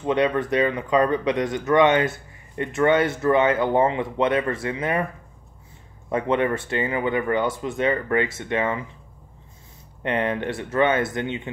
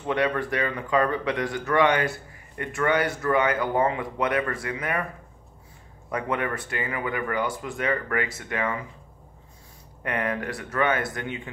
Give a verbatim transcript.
whatever's there in the carpet, but as it dries, it dries dry along with whatever's in there, like whatever stain or whatever else was there. It breaks it down, and as it dries, then you can